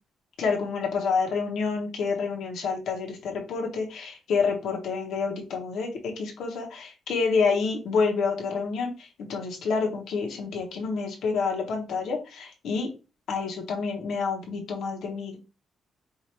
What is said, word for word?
Claro, como en la pasada reunión, que de reunión salta a hacer este reporte, que de reporte venga y auditamos e- X cosa, que de ahí vuelve a otra reunión. Entonces, claro, como que sentía que no me despegaba la pantalla y a eso también me daba un poquito más de miedo.